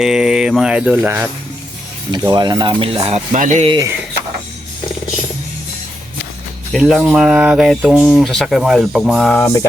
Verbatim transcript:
Eh, mga idol, lahat nagawa na namin lahat. Bali, yun lang mga ganitong sasakyan mga idol. Pag mga mechanic